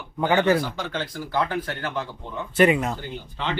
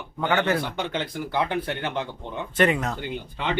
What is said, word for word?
நம்ம கடை பேரு சம்மர் கலெக்ஷன் காட்டன் saree தான் பார்க்க போறோம். சரிங்களா? சரிங்களா? ஸ்டார்டிங்